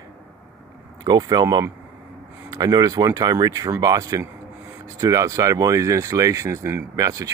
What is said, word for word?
Go film them. I noticed one time Richard from Boston stood outside of one of these installations in Massachusetts.